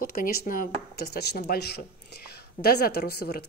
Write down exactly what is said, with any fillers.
Ход, конечно, достаточно большой. Дозатор у сыворотки